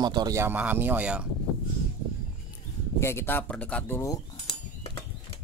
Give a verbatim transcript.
motor Yamaha Mio ya. Oke, kita perdekat dulu.